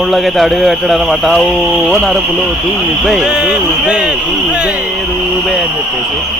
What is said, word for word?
అయితే అడుగు పెట్టాడు అనమాట. ఓ నరుపులు దూబే దూబే దూబే దూబే అని చెప్పేసి